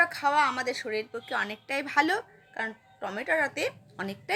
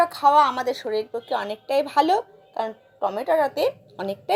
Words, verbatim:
খাওয়া আমাদের শরীরের পক্ষে অনেকটাই ভালো, কারণ টমেটোটাতে অনেকটাই